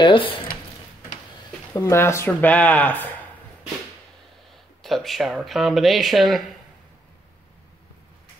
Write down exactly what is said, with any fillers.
With the master bath. Tub shower combination.